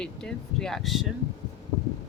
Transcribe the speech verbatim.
reaction